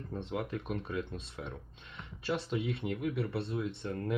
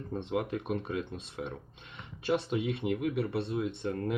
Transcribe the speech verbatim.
назвати конкретну сферу. Часто їхній вибір базується не